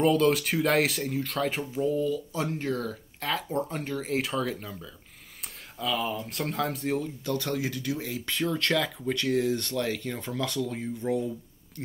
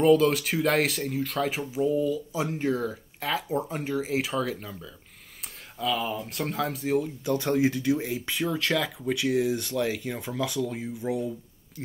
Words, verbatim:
roll those two dice and you try to roll under, at or under a target number. Um, sometimes they'll, they'll tell you to do a pure check, which is like, you know, for muscle, you roll